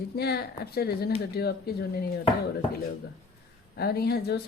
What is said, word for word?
जितने आपसे रेजोनेट होते हो आपके जोड़ने नहीं होते औरों के लोग। और यहाँ जो